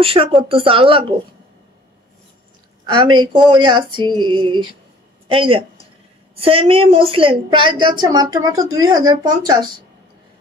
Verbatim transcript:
সমস্যা করতেছে আল্লাহ গো, আমি কই আছি। এই যে সেমি মুসলিম প্রাইস যাচ্ছে মাত্র মাত্র দুই হাজার পঞ্চাশ।